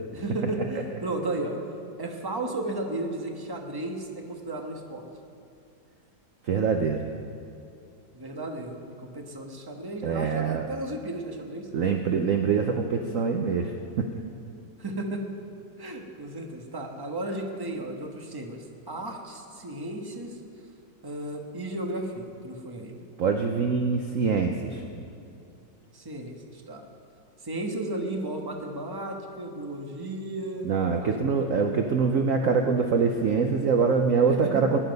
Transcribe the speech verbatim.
Pronto, aí, ó. É falso ou verdadeiro dizer que xadrez é considerado um esporte? Verdadeiro. Verdadeiro. Competição de xadrez, é... né? Pega as Olimpíadas, né, xadrez? Lembrei, lembrei dessa competição aí mesmo. Com certeza. Tá, agora a gente tem, ó, de outros temas: artes, ciências uh, e geografia. Que não foi aí. Pode vir ciências. Ciências, tá. Ciências ali envolve matemática, biologia. Não, é porque tu não, é porque tu não viu minha cara quando eu falei ciências e agora minha outra cara quando